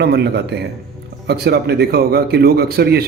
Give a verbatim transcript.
मन लगाते हैं। अक्सर आपने देखा होगा कि लोग अक्सर ये